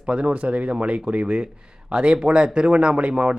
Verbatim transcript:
பதினோரு சதவீதம் மழை குறைவு. அதே போல் திருவண்ணாமலை மாவட்டம்